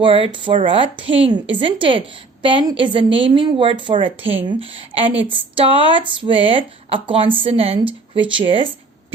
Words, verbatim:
word for a thing, isn't it? Pen is a naming word for a thing, and it starts with a consonant which is